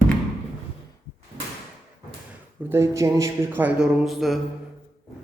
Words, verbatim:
Burada geniş bir koridorumuzdur.